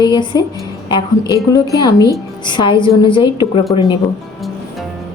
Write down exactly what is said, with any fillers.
হয়ে গেছে। এখন এগুলোকে আমি সাইজ অনুযায়ী টুকরো করে নেব।